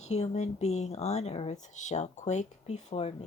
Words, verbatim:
human being on earth shall quake before me.